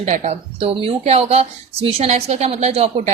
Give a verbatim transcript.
Data. तो mu क्या होगा, समीशन एक्स का क्या मतलब है, जो आपको